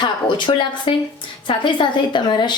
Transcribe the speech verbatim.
થાક ઓછો લાગશે. સાથે સાથે તમારા